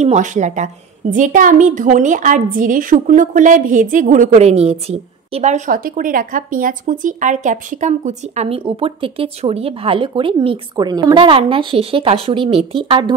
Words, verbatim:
মশলাটা, যেটা আমি ধনে আর জিরে শুকনো খোলায় ভেজে গুঁড়ো করে নিয়েছি। এবার সতে করে রাখা পেঁয়াজ কুচি আর ক্যাপসিকাম কুচি আমি উপর থেকে ছড়িয়ে ভালো করে মিক্স করে নেব। তোমরা রান্নার শেষে কাসুরি মেথি আর